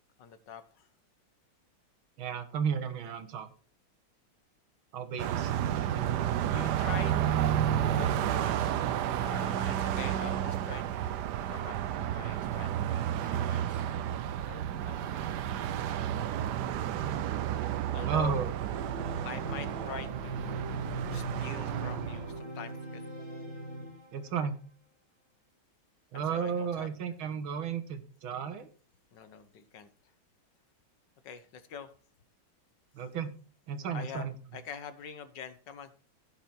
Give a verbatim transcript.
on the top. Yeah, come here, come here on top. I'll bait. Try. Oh. I might try to steal from you sometimes. It's fine. Oh, I think I'm going to die. No, no, they can't. Okay, let's go. Okay, it's fine. I, it's have, fine. I can have Ring of Gen. Come on.